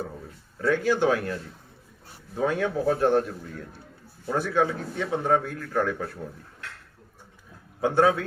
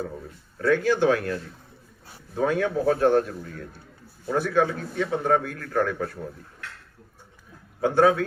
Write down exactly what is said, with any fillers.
ਹੋਵੇ। ਰਹਿ ਗਈਆਂ ਦਵਾਈਆਂ ਜੀ, ਦਵਾਈਆਂ ਬਹੁਤ ਜ਼ਿਆਦਾ ਜ਼ਰੂਰੀ ਹੈ ਜੀ। ਹੁਣ ਅਸੀਂ ਗੱਲ ਕੀਤੀ ਹੈ ਪੰਦਰਾਂ ਵੀਹ ਲੀਟਰ ਵਾਲੇ ਪਸ਼ੂਆਂ ਦੀ। ਪੰਦਰਾਂ ਵੀਹ